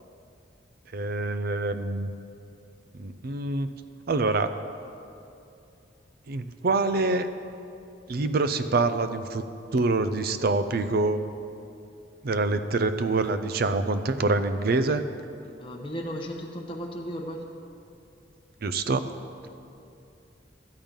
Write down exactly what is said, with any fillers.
Ehm, mm, allora, in quale libro si parla di un futuro distopico della letteratura, diciamo, contemporanea inglese? Uh, millenovecentottantaquattro di Orwell? Giusto?